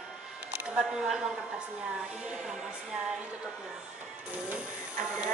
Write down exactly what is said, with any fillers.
tempat menyimpan uang kertasnya. Ini tuh berangkasnya, ini tutupnya. Ini ada